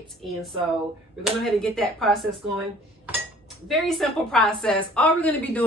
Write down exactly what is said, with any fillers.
And so we're going to go ahead and get that process going. Very simple process. All we're going to be doing